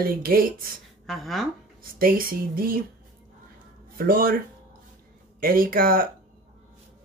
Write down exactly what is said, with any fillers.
Gates, uh-huh. Stacy D, Flor, Erika